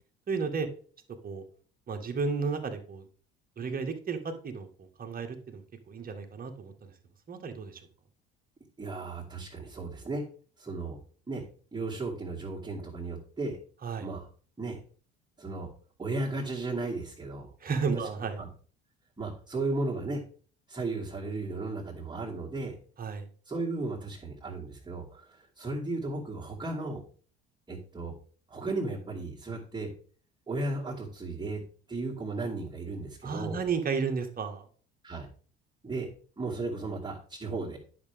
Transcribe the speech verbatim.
というので、ちょっとこう、まあ、自分の中でこう、どれぐらいできてるかっていうのをこう考えるっていうのも結構いいんじゃないかなと思ったんですけど、そのあたりどうでしょうか？いやー、確かにそうですね。その、ね、幼少期の条件とかによって、はい。まあ、ね、その、親ガチャじゃないですけど、まあ、確かに、まはい。あ、まあ、そういうものがね、左右される世の中でもあるので、はい。そういう部分は確かにあるんですけど、それで言うと僕、他の、えっと、他にもやっぱりそうやって親の後継いでっていう子も何人かいるんですけああ、何ど、人かいるんですか。はい。で、もうそれこそまた地方で